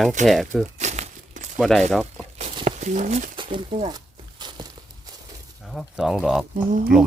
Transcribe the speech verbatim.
ทั้งแฉะคือบ่ได้ดอกเป็นเพื่อสองดอกลม